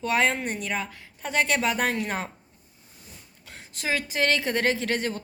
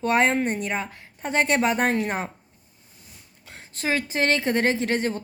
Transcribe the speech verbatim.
보하였느니라. 타작의 마당이나 술틀이 그들을 기르지 못